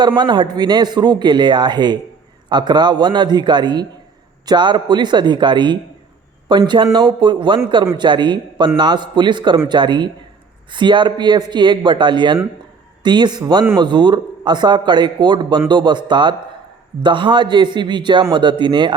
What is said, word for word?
अतिक्रमण हटविणे सुरू केले आहे. अकरा वन अधिकारी, चार पोलीस अधिकारी, पंच्याण्णव वन कर्मचारी, पन्नास पोलीस कर्मचारी, सी आर पी एफची एक बटालियन, तीस वन मजूर असा कडेकोट बंदोबस्तात दहा जे सी बीच्या मदतीने